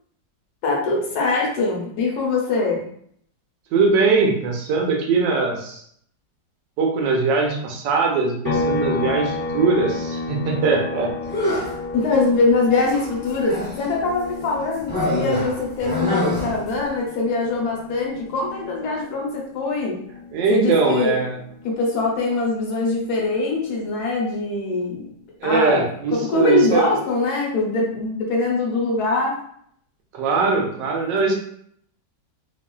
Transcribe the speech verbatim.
Tá tudo certo. E com você? Tudo bem, pensando aqui nas, um pouco nas viagens passadas e pensando nas viagens futuras. Nas, nas viagens futuras. Você ainda estava me falando que você, ia, você teve uma caravana, que você viajou bastante. Conta aí das viagens para onde você foi. Você disse Então, que, é, que o pessoal tem umas visões diferentes, né? De. Ah, é, como, isso, como eles isso é gostam, né? de- Dependendo do lugar. claro, claro. Não, isso